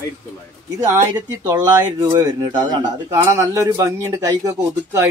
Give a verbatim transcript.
ഇത് ആയിരത്തി തൊള്ളായിരം രൂപ വരുന്നു കേട്ടോ. അത് കണ്ട, അത് കാണാൻ നല്ലൊരു ഭംഗിയുണ്ട്, കൈക്കൊക്കെ ഒതുക്കായി